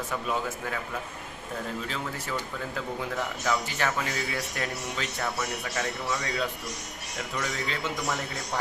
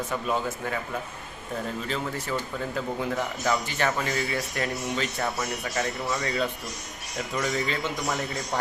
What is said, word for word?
असा ब्लॉग असणार आहे आपला। तर व्हिडिओमध्ये शेवटपर्यंत बघून राहा। गावची चहापाणी वेगळी असते आणि मुंबईत चहापाण्याचा कार्यक्रम हा वेगळा असतो, तर थोडे वेगळे पण तुम्हाला इकडे